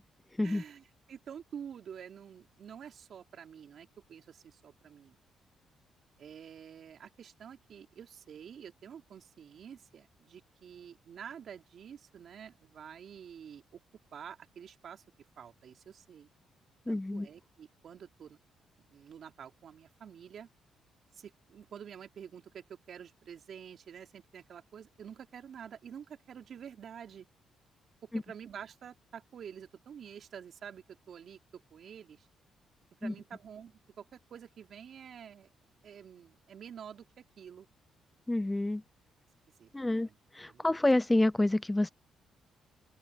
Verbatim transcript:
Então tudo, é não não é só para mim, não é que eu penso assim só para mim. Eh, a questão é que eu sei, eu tenho uma consciência de que nada disso, né, vai ocupar aquele espaço que falta, isso eu sei. Tanto Uhum. é que quando eu estou no Natal com a minha família, se quando minha mãe pergunta o que é que eu quero de presente, né, sempre tem aquela coisa, eu nunca quero nada e nunca quero de verdade, porque para mim Uhum. basta estar com eles, eu estou tão em êxtase, sabe, que eu estou ali, que estou com eles, que para mim tá Uhum. bom, e qualquer coisa que vem é é é menor do que aquilo. Uhum. Esquisito, É. né. Qual foi, assim, a coisa que você